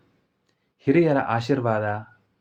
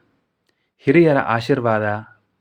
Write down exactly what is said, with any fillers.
ಹಿರಿಯರ ಆಶೀರ್ವಾದ